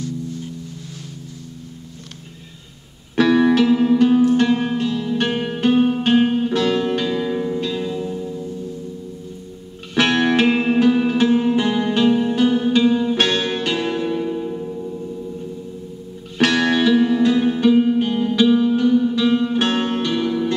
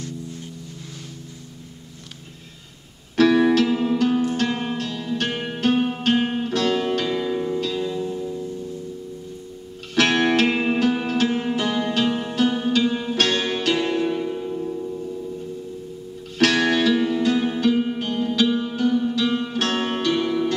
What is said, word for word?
(no speech)